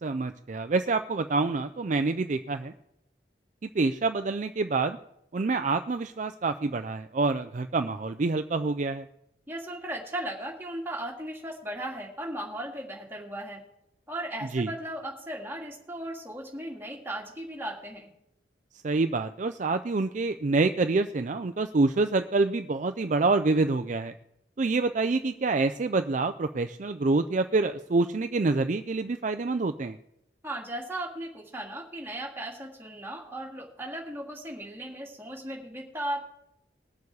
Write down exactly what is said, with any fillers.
समझ गया। वैसे आपको बताऊँ ना तो मैंने भी देखा है कि पेशा बदलने के बाद उनमें आत्मविश्वास काफ़ी बढ़ा है और घर का माहौल भी हल्का हो गया है। यह सुनकर अच्छा लगा कि उनका आत्मविश्वास बढ़ा है और माहौल भी बेहतर हुआ है। और ऐसे जी, बदलाव अक्सर ना रिश्तों और सोच में नई ताजगी भी लाते हैं। सही बात है और साथ ही उनके नए करियर से ना उनका सोशल सर्कल भी बहुत ही बड़ा और विविध हो गया है। तो ये बताइए कि क्या ऐसे बदलाव प्रोफ़ेशनल ग्रोथ या फिर सोचने के नज़रिए के लिए भी फ़ायदेमंद होते हैं? हाँ, जैसा आपने पूछा ना कि नया पैसा चुनना और लो, अलग लोगों से मिलने में सोच में विविधता